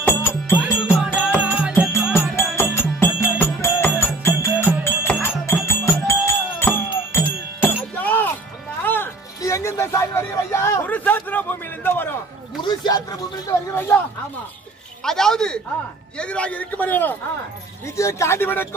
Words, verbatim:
அதாவது எதிராக இருக்க முடியும் விஜய் காண்டி